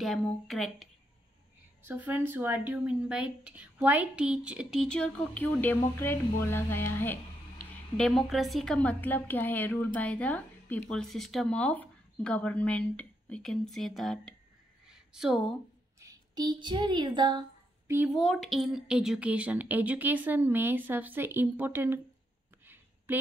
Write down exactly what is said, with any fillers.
Democrat. So friends, what do you mean by why teach teacher को क्यों Democrat बोला गया है? डेमोक्रेसी का मतलब क्या है? Rule by the people, system of government, we can say that. So teacher is the pivot in education. Education में सबसे इम्पोर्टेंट